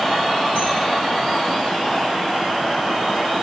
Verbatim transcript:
(no speech)